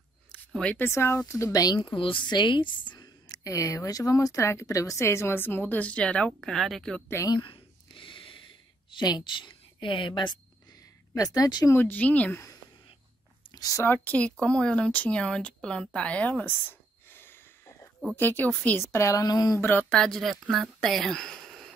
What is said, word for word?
Oi pessoal, tudo bem com vocês? É, hoje eu vou mostrar aqui pra vocês umas mudas de araucária que eu tenho. Gente, é bastante mudinha, só que como eu não tinha onde plantar elas, o que que eu fiz para ela não brotar direto na terra?